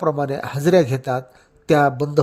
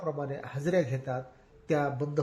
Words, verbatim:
प्रमाणे हाजऱ्या घेतात त्या बंद